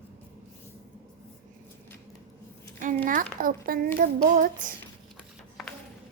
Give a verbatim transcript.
And now open the box.